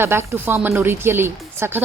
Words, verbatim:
back to form ಅನ್ನೋ ರೀತಿಯಲ್ಲಿ ಸಖತ್